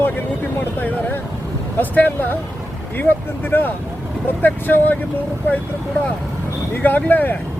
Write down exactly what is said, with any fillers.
ಲೂಟಿ ಮಾಡ್ತಾ ಇದ್ದಾರೆ. ಅಷ್ಟೇ ಅಲ್ಲ, ಇವತ್ತಿನ ದಿನ ಪ್ರತ್ಯಕ್ಷವಾಗಿ ನೂರು ರೂಪಾಯಿ ಇದ್ರೂ ಕೂಡ ಈಗಾಗಲೇ